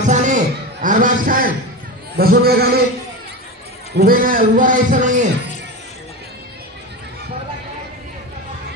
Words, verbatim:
अरबाज खान बसून घ्या खाली, उभे नाही, उभा राहायचं नाहीये.